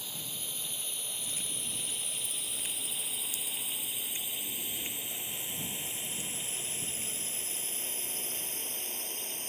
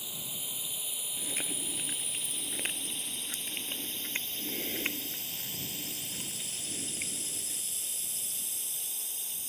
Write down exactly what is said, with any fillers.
(no speech)